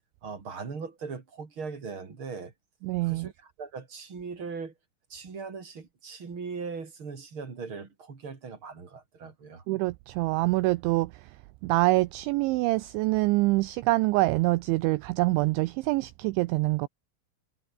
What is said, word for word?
어 많은 것들을 포기하게 되는데 그중에 네. 하나가 취미를 취미하는 시 취미에 쓰는 시간들을 포기할 때가 많은 것 같더라고요. 그렇죠. 아무래도 나의 취미에 쓰는 시간과 에너지를 가장 먼저 희생시키게 되는 것